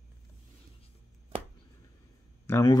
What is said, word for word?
Now move